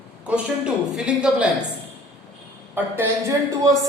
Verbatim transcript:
Question two, filling the blanks. A tangent to a